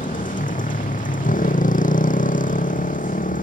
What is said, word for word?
(no speech)